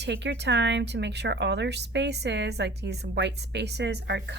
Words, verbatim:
take your time to make sure all their spaces, like these white spaces, are